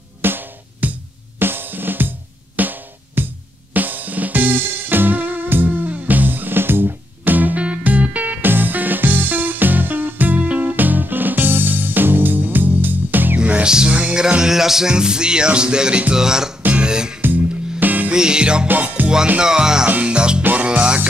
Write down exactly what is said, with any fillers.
Me sangran las encías de gritarte, piropos cuando andas por la calle.